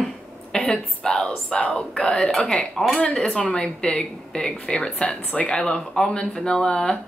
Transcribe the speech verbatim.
It smells so good. Okay, almond is one of my big, big favorite scents. Like, I love almond, vanilla,